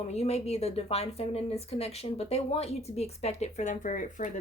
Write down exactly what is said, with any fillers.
You may be the divine feminine in this connection, but they want you to be expected for them for, for the